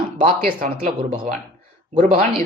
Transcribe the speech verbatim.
பாக்கியஸ்தானத்தில் குரு பகவான் குரு பகவான்